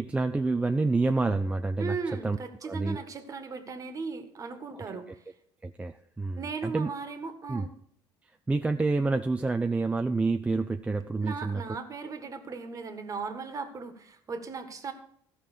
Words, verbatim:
ఇట్లాంటివి ఇవన్నీ నియమాలనమాట. అంటే హ్మ్. నక్షత్రం అది ఖచ్చితంగా నక్షత్రాన్ని బట్టనేది ఓకే. అనుకుంటారు. ఓకే. ఓకే. ఓకే. హ్మ్. నేను అంటే మా వారేమో ఆ! హ్మ్. మీకంటే ఏమైనా చూసారా అండి నియమాలు మీ పేరు పెట్టేటప్పుడు మీ నా నా చిన్నప్పుడు? పేరు పెట్టేటప్పుడు ఏం లేదండి. నార్మల్‌గా అప్పుడు వచ్చిన అక్షరాలు